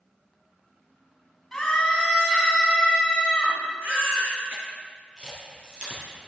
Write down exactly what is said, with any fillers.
(no speech)